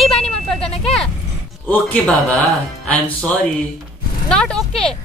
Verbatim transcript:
बानी मन पर्दैन क्या? Okay Baba, I am sorry. Not okay.